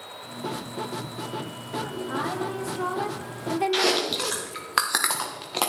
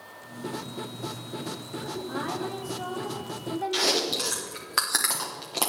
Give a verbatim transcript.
I